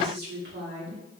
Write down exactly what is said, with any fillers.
Jesus replied,